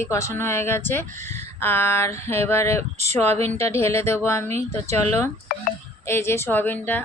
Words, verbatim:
কষানো হয়ে গেছে আর এবারে সয়াবিনটা ঢেলে দেবো আমি। তো চলো এই যে সয়াবিনটা